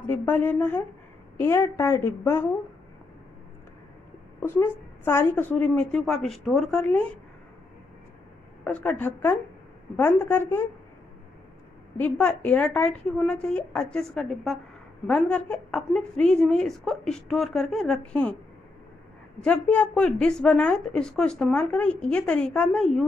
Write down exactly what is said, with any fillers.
डिब्बा लेना है, एयर टाइट डिब्बा हो, उसमें सारी कसूरी मेथियों को आप स्टोर कर लें। उसका ढक्कन बंद करके, डिब्बा एयर टाइट ही होना चाहिए, अच्छे से का डिब्बा बंद करके अपने फ्रीज में इसको स्टोर करके रखें। जब भी आप कोई डिश बनाएं तो इसको इस्तेमाल करें। ये तरीका मैं यूज